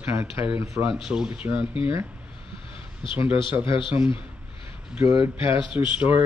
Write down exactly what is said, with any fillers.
kind of tight in front, so we'll get you around here. This one does have, have some good pass-through storage.